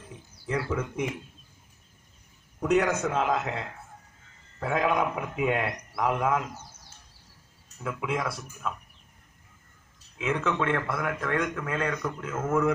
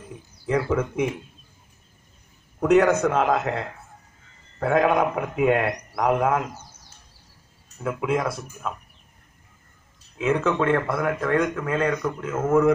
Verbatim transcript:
ஏற்படுத்தி குடியரசு நாடாக பிரகடனப்படுத்திய நாள்தான் இந்த குடியரசு தினம். இருக்கக்கூடிய பதினெட்டு வயதுக்கு மேலே இருக்கக்கூடிய ஒவ்வொரு